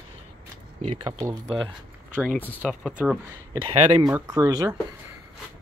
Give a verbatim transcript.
Need a couple of uh, drains and stuff put through. It had a Merc Cruiser.